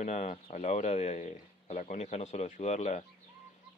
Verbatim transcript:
A la hora de a la coneja no solo ayudarla